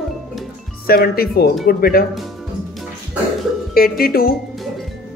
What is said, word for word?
Seventy four, good बेटा। Eighty two,